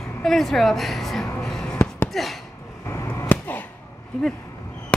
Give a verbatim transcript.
I'm gonna throw up. So. Damn it.